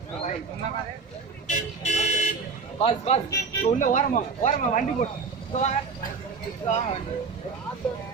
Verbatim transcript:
बस बस उल्ले वारम वारम वंडी पोट्टु